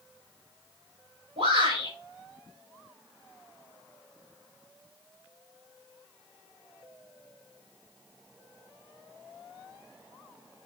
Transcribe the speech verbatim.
Why?